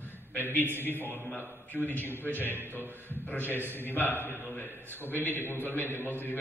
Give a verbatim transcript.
Per vizi di forma più di cinquecento processi di mafia, dove scopelliti puntualmente in molti di